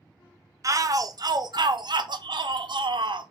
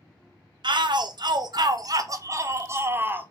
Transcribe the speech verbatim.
Ow! Ow! Ow! Ow! Ow! Ow!